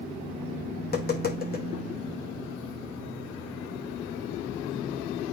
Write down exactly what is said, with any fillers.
(no speech)